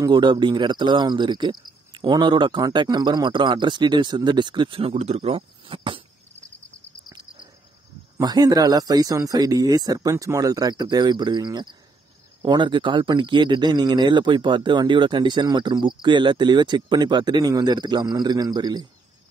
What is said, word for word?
கோடு அப்படிங்கிற இடத்துல தான் வந்து இருக்குது. ஓனரோட கான்டாக்ட் நம்பர் மற்றும் அட்ரஸ் டீடைல்ஸ் வந்து டிஸ்கிரிப்ஷனில் கொடுத்துருக்குறோம். மஹேந்திராவில் five seven five DA Sarpanch model tractor தேவைப்படுவீங்க. ஓனருக்கு கால் பண்ணி கேட்டுட்டு நீங்கள் நேரில் போய் பார்த்து வண்டியோட கண்டிஷன் மற்றும் புக்கு எல்லாம் தெளிவாக செக் பண்ணி பார்த்துட்டு நீங்கள் வந்து எடுத்துக்கலாம். நன்றி நண்பர்களே.